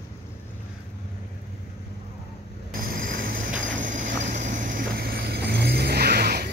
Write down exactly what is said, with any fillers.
(no speech)